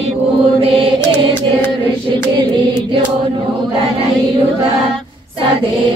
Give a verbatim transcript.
पूर्वे एतिर्ऋषिभिर्योनो धनैरुत सदे